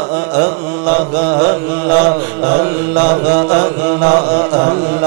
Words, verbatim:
Allah Allah Allah Allah Allah